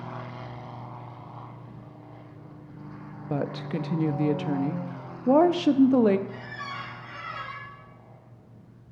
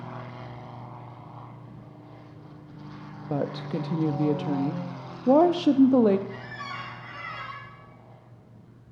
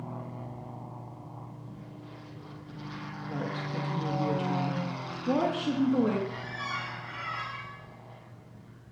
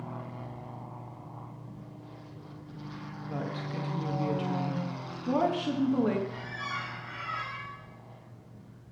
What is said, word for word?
But, continued the attorney, why shouldn't the lake